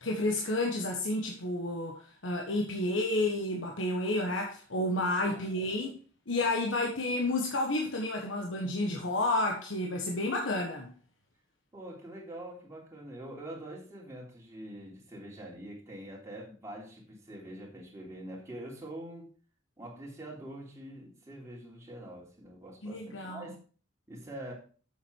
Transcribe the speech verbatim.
refrescantes, assim, tipo uh, A P A, uma Pale Ale, né? Ou uma I P A. E aí vai ter música ao vivo também, vai ter umas bandinhas de rock, vai ser bem bacana. Pô, que legal, que bacana. Eu, eu adoro esses eventos de, de cervejaria, que tem até vários tipos de cerveja pra gente beber, né? Porque eu sou um, um apreciador de cerveja no geral, assim, né? Eu gosto Que bastante. legal. Mas isso é